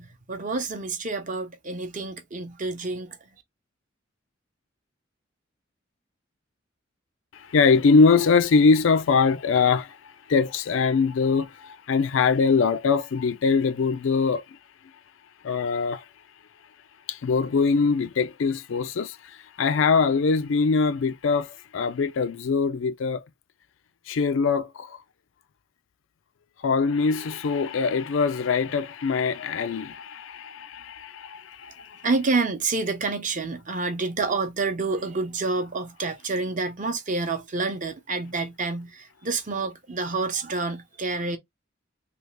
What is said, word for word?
What was the mystery about anything intriguing? Yeah, it involves a series of art uh, thefts and the and had a lot of detail about the uh, Borgoing detectives forces. I have always been a bit of a bit absorbed with uh, Sherlock Holmes, so uh, it was right up my alley. I can see the connection. Uh, did the author do a good job of capturing the atmosphere of London at that time? The smog, the horse drawn carriage.